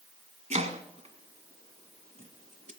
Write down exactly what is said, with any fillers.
(no speech)